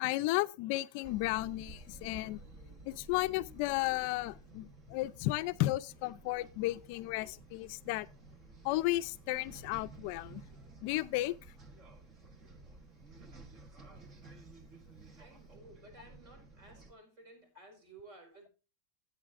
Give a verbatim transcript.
I love baking brownies, and it's one of the it's one of those comfort baking recipes that always turns out well. Do you bake? I do, but I'm not as confident as you are with